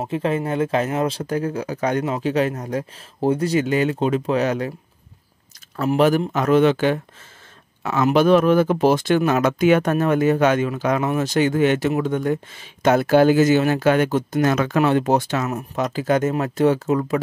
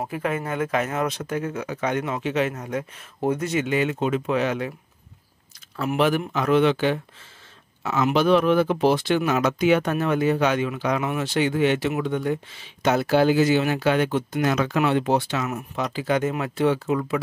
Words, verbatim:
നോക്കിക്കഴിഞ്ഞാൽ കഴിഞ്ഞ വർഷത്തേക്ക് കാര്യം നോക്കിക്കഴിഞ്ഞാൽ ഒരു ജില്ലയിൽ കൂടിപ്പോയാൽ അമ്പതും അറുപതൊക്കെ അമ്പതും അറുപതൊക്കെ പോസ്റ്റ് നടത്തിയാൽ തന്നെ വലിയ കാര്യമാണ്. കാരണം എന്ന് വെച്ചാൽ ഇത് ഏറ്റവും കൂടുതൽ താൽക്കാലിക ജീവനക്കാരെ കുത്തി നിറക്കണ ഒരു പോസ്റ്റാണ്. പാർട്ടിക്കാരെയും മറ്റുമൊക്കെ ഉൾപ്പെടുത്തി